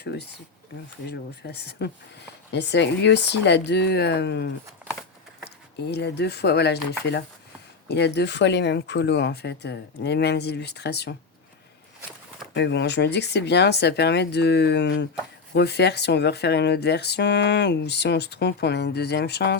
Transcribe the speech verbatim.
peux aussi. Il faut que je le refasse. Et lui aussi, il a deux... Euh, il a deux fois... Voilà, je l'ai fait là. Il a deux fois les mêmes colos, en fait. Euh, les mêmes illustrations. Mais bon, je me dis que c'est bien. Ça permet de refaire, si on veut refaire une autre version. Ou si on se trompe, on a une deuxième chance.